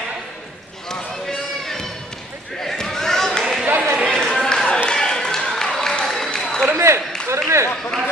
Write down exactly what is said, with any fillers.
Put him in. Put him in.